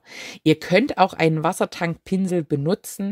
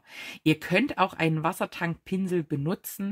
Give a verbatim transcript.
Ihr könnt auch einen Wassertankpinsel benutzen,